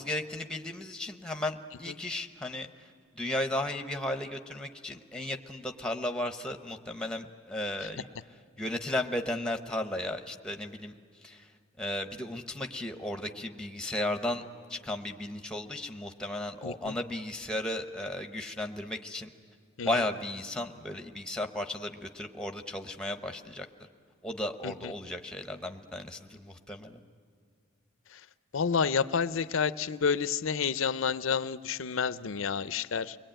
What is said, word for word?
gerektiğini bildiğimiz için hemen ilk iş hani dünyayı daha iyi bir hale götürmek için en yakında tarla varsa muhtemelen e, yönetilen bedenler tarlaya, işte ne bileyim, e, bir de unutma ki oradaki bilgisayardan çıkan bir bilinç olduğu için muhtemelen o ana bilgisayarı e, güçlendirmek için bayağı bir insan böyle bilgisayar parçaları götürüp orada çalışmaya başlayacaktır. O da orada olacak şeylerden bir tanesidir muhtemelen. Vallahi yapay zeka için böylesine heyecanlanacağımı düşünmezdim ya. İşler